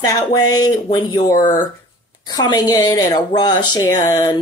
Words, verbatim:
that way when you're coming in in a rush and